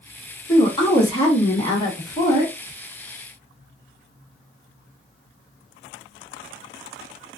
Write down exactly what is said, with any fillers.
We were always having them out at the fort.